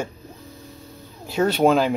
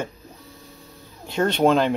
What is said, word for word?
Here's one I made.